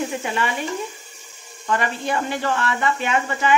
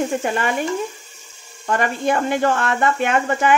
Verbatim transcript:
इसे चला लेंगे। और अब ये हमने जो आधा प्याज बचाया